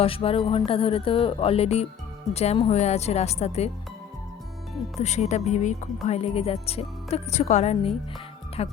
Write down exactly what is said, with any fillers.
দশ বারো ঘন্টা ধরে তো অলরেডি জ্যাম হয়ে আছে রাস্তাতে, তো সেটা ভেবেই খুব ভয় লেগে যাচ্ছে। তো কিছু করার নেই, ঠাকুর